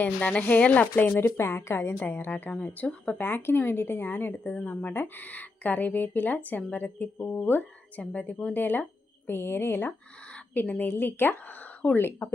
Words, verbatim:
എന്താണ് ഹെയറിൽ അപ്ലൈ ചെയ്യുന്നൊരു പാക്ക് ആദ്യം തയ്യാറാക്കാമെന്ന് വെച്ചു. അപ്പോൾ പാക്കിന് വേണ്ടിയിട്ട് ഞാൻ എടുത്തത് നമ്മുടെ കറിവേപ്പില, ചെമ്പരത്തിപ്പൂവ്, ചെമ്പരത്തിപ്പൂവിൻ്റെ ഇല, പേരയില, പിന്നെ നെല്ലിക്ക, ഉള്ളി. അപ്പോൾ